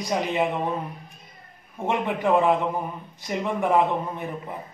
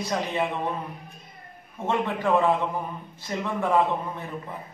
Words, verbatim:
சாலியாகவும் புகழ்பெற்றவராகவும் செல்வந்தராகவும் இருப்பார்.